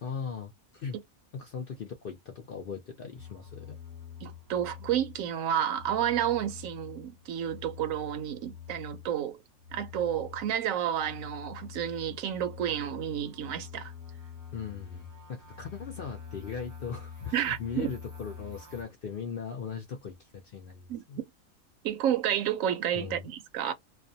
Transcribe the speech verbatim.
ああ、なんかその時どこ行ったとか覚えてたりします？えっと、福井県はあわら温泉っていうところに行ったのと、あと、金沢はあの、普通に兼六園を見に行きました。うん。なんか金沢って意外と見れるところも少なくてみんな同じとこ行きがちになりますよね。え、今回どこ行かれたんでうん。すか？